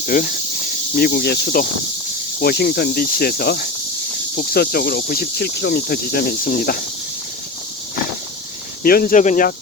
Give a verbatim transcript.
그 미국의 수도 워싱턴 디씨에서 북서쪽으로 구십칠 킬로미터 지점에 있습니다. 면적은 약